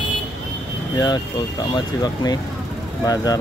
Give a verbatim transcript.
Ya, ke Kak Maciwak nih, bazar